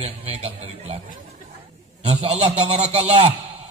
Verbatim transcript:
yang memegang dari belakang. Masya Allah, tabarakallah.